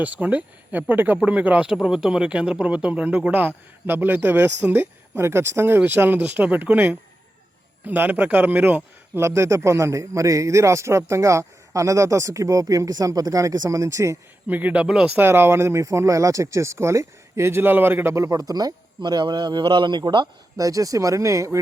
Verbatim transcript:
చేసుకోండి. ఎప్పటికప్పుడు మీకు రాష్ట్ర ప్రభుత్వం మరియు కేంద్ర ప్రభుత్వం రెండు కూడా డబ్బులు అయితే వేస్తుంది. మరి ఖచ్చితంగా ఈ విషయాలను దృష్టిలో పెట్టుకుని దాని ప్రకారం మీరు లబ్ధి అయితే పొందండి. మరి ఇది రాష్ట్ర వ్యాప్తంగా అన్నదాత సుఖీభవ పీఎం కిసాన్ పథకానికి సంబంధించి మీకు ఈ డబ్బులు వస్తాయా రావా అనేది మీ ఫోన్లో ఎలా చెక్ చేసుకోవాలి, ఏ జిల్లాల వారికి డబ్బులు పడుతున్నాయి, మరి వివరాలన్నీ కూడా దయచేసి మరిన్ని